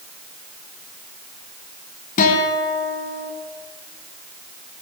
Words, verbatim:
(no speech)